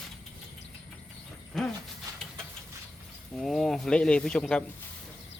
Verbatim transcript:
โอ้เละเลยผู้ชมครับ